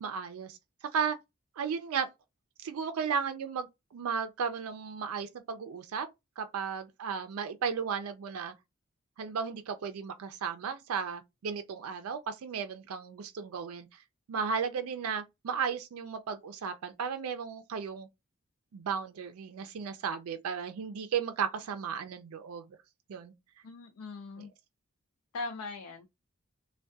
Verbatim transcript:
maayos. Saka ayun nga, siguro kailangan yung mag magkaroon ng maayos na pag-uusap kapag, ah, maipaliwanag mo na halimbawa hindi ka puwedeng makasama sa ganitong araw kasi meron kang gustong gawin. Mahalaga din na maayos niyong mapag-usapan para meron kayong boundary na sinasabi para hindi kayo magkakasamaan ng loob, yun. Mm, Yes. tama 'yan.